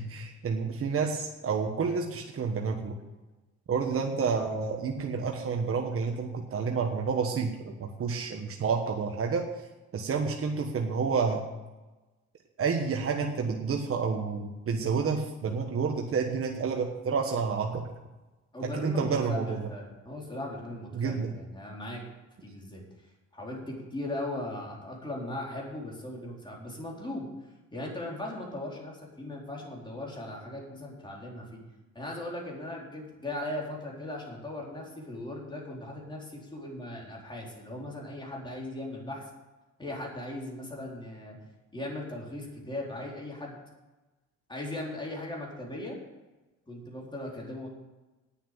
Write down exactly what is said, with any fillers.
إن في ناس أو كل الناس بتشتكي من بيناكلو. برضه ده أنت يمكن من أرخم البرامج اللي أنت ممكن تتعلمها، رغم إن هو بسيط ما فيهوش، مش معقد ولا حاجة. بس هي مشكلته في إن هو أي حاجة أنت بتضيفها أو بتزودها في برنامج الوورد تلاقي الدنيا اتقلبت رأسا على عقب. او أكيد أنت جربها مجرب وسريعه الموضوع ده بالفعل، هو سريعه بالفعل متكامل جدا. يعني، انا معاك في دي بالذات. حاولت كتير قوي اتاقلم معاه احبه، بس هو بيدرك ساعات بس مطلوب. يعني انت ما ينفعش ما تطورش نفسك فيه، ما ينفعش ما تدورش على حاجات مثلا تتعلمها فيه. انا عايز اقول لك ان انا جيت جاي عليا فتره كده عشان اطور نفسي في الوورد ده، كنت حاطط نفسي في سوق الم- الابحاث، اللي هو مثلا اي حد عايز يعمل بحث، اي حد عايز مثلا آه، يعمل تلخيص كتاب، عاي- اي حد عايز يعمل اي حاجه مكتبيه، كنت بفضل اكلمه